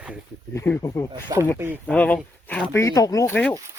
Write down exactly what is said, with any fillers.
ผมปีเออสามปีตกลูกแล้ว